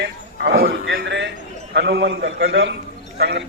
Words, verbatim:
Amol Kendre, Hanumant Kadam,